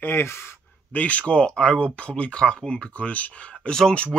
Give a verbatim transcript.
if they score, I will probably clap them, because as long as